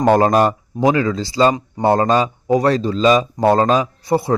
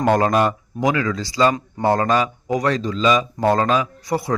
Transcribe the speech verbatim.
মাওলানা Monirul ইসলাম, মাওলানা Obaidullah, মাওলানা Fakhrul